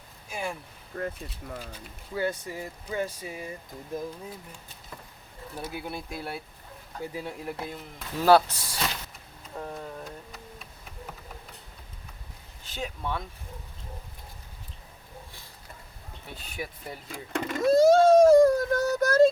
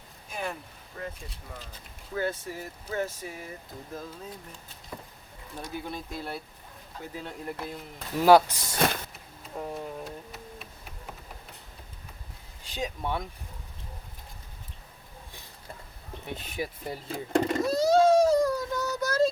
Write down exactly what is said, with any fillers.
And press it, man. Press it, press it to the limit. Nalagay ko na yung taillight. Pwede nang ilagay yung nuts. Uh, shit, man. My shit fell here. Ooh, nobody